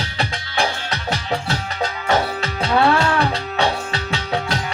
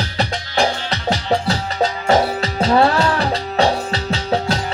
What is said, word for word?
हाँ